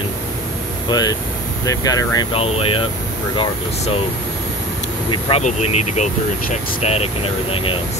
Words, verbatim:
but they've got it ramped all the way up regardless, so we probably need to go through and check static and everything else.